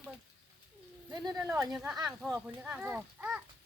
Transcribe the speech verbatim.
เบิ่งนี่ๆๆๆยังอ่างพอเพิ่นยังอ่างพอ